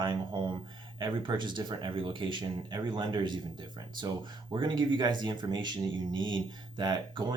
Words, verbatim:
buying a home. Every purchase is different, every location, every lender is even different. So we're going to give you guys the information that you need, that going